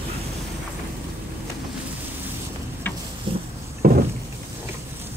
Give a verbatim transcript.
(no speech)